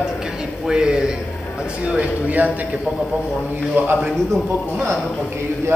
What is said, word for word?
Y pues han sido estudiantes que poco a poco han ido aprendiendo un poco más, ¿no? Porque ellos ya